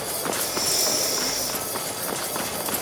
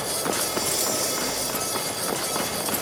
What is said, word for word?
(no speech)